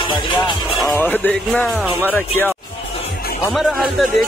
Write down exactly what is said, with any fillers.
बढ़िया। और देखना हमारा क्या, हमारा हाल तो देख